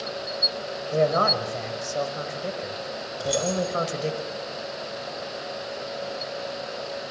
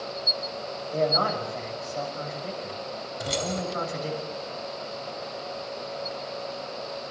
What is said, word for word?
They are not, in fact, self-contradictory, but only contradict